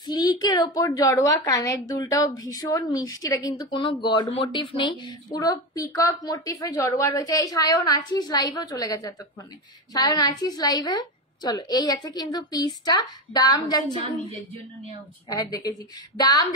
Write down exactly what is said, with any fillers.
স্লিকের ওপর জড়োয়া কানের দুলটাও ভীষণ মিষ্টি, এটা কিন্তু কোনো গড মোটিভ নেই, পুরো পিকক মোটিভে জড়োয়া রয়েছে। এই সায়ন আছিস লাইভেও? চলে গেছে এতক্ষণে। সায়ন আছিস লাইভে? চলো, এই আছে কিন্তু পিসটা, দাম যাচ্ছে নিজের জন্য নেওয়া উচিত। হ্যাঁ দেখেছি, দাম